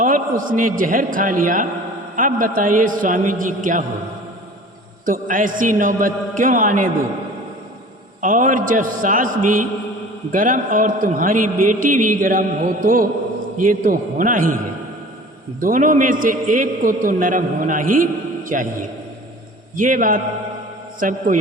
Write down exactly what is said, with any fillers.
और उसने जहर खा लिया। अब बताइए स्वामी जी क्या हो? तो ऐसी नौबत क्यों आने दो। और जब सास भी गरम और तुम्हारी बेटी भी गरम हो तो ये तो होना ही है। दोनों में से एक को तो नरम होना ही चाहिए। ये बात सबको